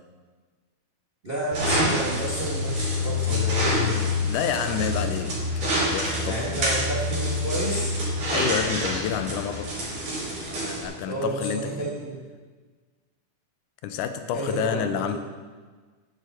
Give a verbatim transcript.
لا لا يا عم عيب عليك. ايوه يا ابني انت مدير عندنا مره. كان الطبخ اللي انت كان ساعات الطبخ ده انا اللي عامله.